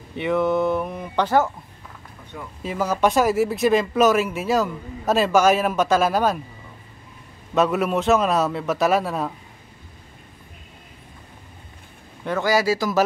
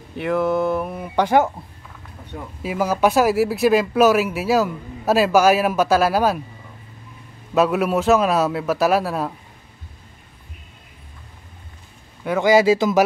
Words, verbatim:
Yung paso. Paso. Yung mga paso, ito ibig sabihin flooring din yun. Flooring, ano yun, baka yun ang batalan naman. Oo. Bago lumusong, ano, may batalan, ano. Pero kaya ditong